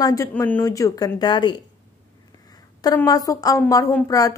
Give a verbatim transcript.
lanjut menuju Kendari. Termasuk almarhum Pratama